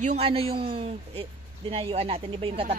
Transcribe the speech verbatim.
Yung ano yung eh, dinayuan natin, di ba yung katabi?